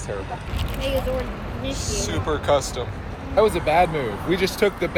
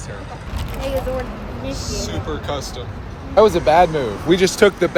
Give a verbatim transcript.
Megazord initiated. Super custom. That was a bad move. We just took the